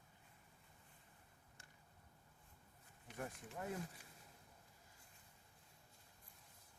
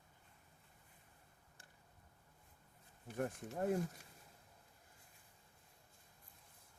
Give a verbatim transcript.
Засіваємо.